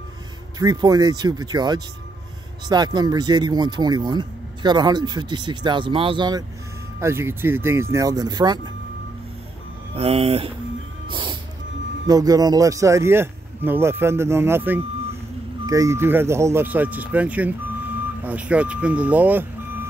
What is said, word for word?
three point eight supercharged. Stock number is eighty-one twenty-one. It's got one hundred fifty-six thousand miles on it. As you can see, the thing is nailed in the front. Uh, no good on the left side here. No left fender, no nothing. Okay, you do have the whole left side suspension. Uh, start spindle lower.